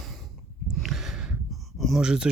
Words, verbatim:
Może coś